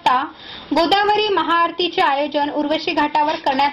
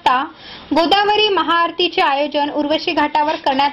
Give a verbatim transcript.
गोदावरी महाआरतीचे आयोजन उर्वशी घाटावर करण्यात